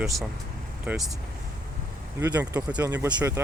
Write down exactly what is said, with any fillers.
То есть людям, кто хотел небольшой